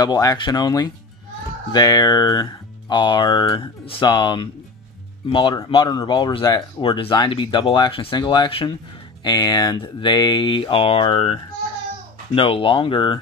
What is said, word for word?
double action only. There are some modern modern revolvers that were designed to be double action, single action, and they are no longer